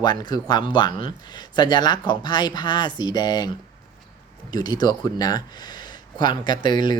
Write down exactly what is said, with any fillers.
วันคือความหวังสัญลักษณ์ของไพ่ผ้าสีแดงอยู่ที่ตัวคุณนะความกระตือรือ